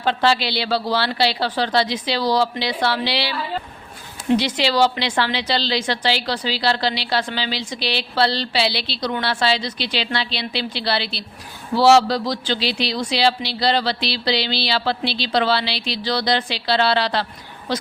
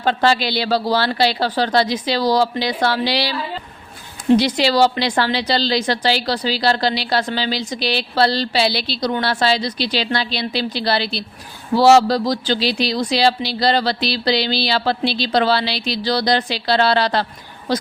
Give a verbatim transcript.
प्रथा के लिए भगवान का एक अवसर था जिससे वो अपने सामने जिससे वो अपने सामने चल रही सच्चाई को स्वीकार करने का समय मिल सके। एक पल पहले की करुणा शायद उसकी चेतना की अंतिम चिंगारी थी। वो अब बुझ चुकी थी। उसे अपनी गर्भवती प्रेमी या पत्नी की परवाह नहीं थी जो दर से कर आ रहा था।